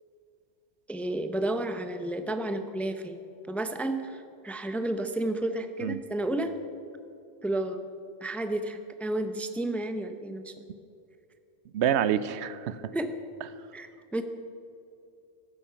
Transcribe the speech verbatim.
آآ بادوّر على ال طبعًا الكلية فين، فباسأل، راح الراجل بَص لي من فوق لتحت كده: إمم. "سنة أولى؟" قُلت له: "آه." راح قعد يضحك، هو دي شتيمة يعني والّا إيه أنا مش فاهمة. باين عليكِ.